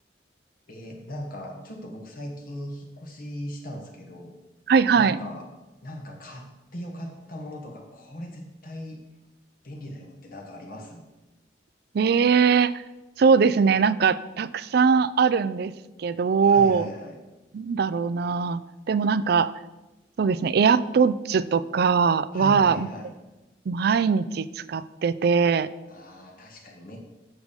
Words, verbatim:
えーなんか、ちょっと僕最近引っ越ししたんですけど、はいはい。なんか、なんか買ってよかったものとか、これ絶対便利だよってなんかあります？ええ、そうですね。なんか、たくさんあるんですけはいはいど、はい。なんだろうな。でもなんか、そうですね。エアポッズとかはいはいははい。毎日使ってて、ああ、確かにめ、